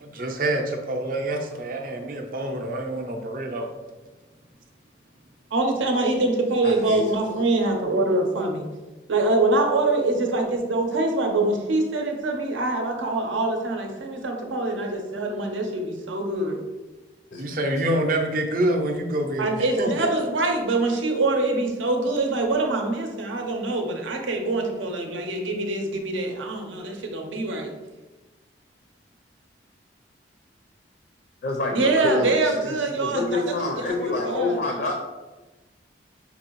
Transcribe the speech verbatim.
Just had Chipotle yesterday. I had me a bowl, though. I didn't want no burrito. Only time I eat them Chipotle bowls, my friend have to order it for me. Like, uh, when I order it, it's just like, it don't taste right. But when she said it to me, I have, I call her all the time, like, send me some Chipotle, and I just send her the money. That shit be so good. You say you don't never get good when you go get it. It's never right, but when she order, it be so good. It's like, what am I missing? I don't know, but I can't go on Chipotle and be like, yeah, give me this, give me that. I don't know, that shit don't be right. That's like yeah, they're good, yours. Like, oh my God.